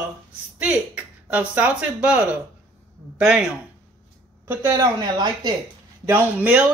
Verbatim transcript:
A stick of salted butter. Bam. Put that on there like that. Don't melt